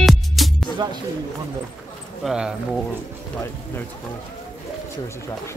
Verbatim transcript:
This is actually one of the uh, more like notable tourist attractions.